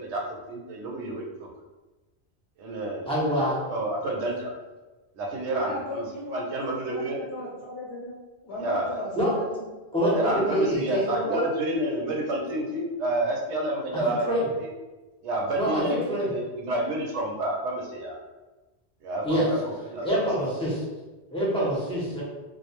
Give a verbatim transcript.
e lo wi wi to ene aiwa to ato danja lakini era kwa kiasi kile ya no kwa hiyo ya kwa train medical thing S P L M kajala yeah but he graduated from pharmacy yeah yeah yeah pharmacist yeah pharmacist